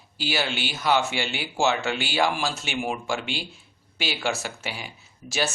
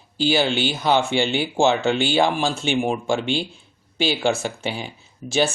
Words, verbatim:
Yearly, half yearly, quarterly या monthly mode पर भी पे कर सकते हैं। जैसे